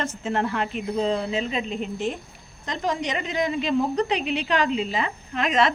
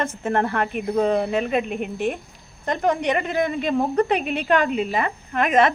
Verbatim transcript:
ಅನಿಸುತ್ತೆ ನಾನು ಹಾಕಿದ್ದು ನೆಲಗಡಲೆ ಹಿಂಡಿ. ಸ್ವಲ್ಪ ಒಂದು ಎರಡು ದಿನ ನನಗೆ ಮೊಗ್ಗು ತೆಗಿಲಿಕ್ಕೆ ಆಗಲಿಲ್ಲ. ಹಾಗೆ